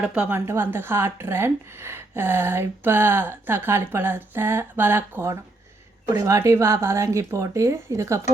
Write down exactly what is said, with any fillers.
அடுப்பை வந்து வந்து காட்டுறேன். இப்போ தக்காளி பழத்தை வதக்கணும். இப்படி வடிவாக வதங்கி போட்டு இதுக்கப்புறம்